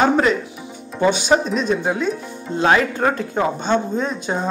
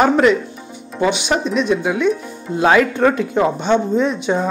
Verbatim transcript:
farm रे वर्षा दिने generally light रो टिके अभाव हुए जहाँ